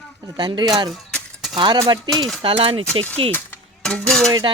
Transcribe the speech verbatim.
తండ్రి గారు ఆరబట్టి స్థలాన్ని చెక్కి ముగ్గు పోయడానికి